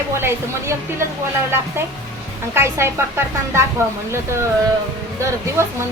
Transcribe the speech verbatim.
बोलायचं मला एकटीलाच बोलावं लागतंय आणि काही स्वयंपाक करताना दाखवा म्हणलं तर दर दिवस